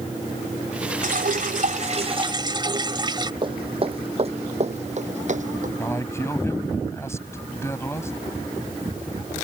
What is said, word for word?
I killed him? Asked Daedalus.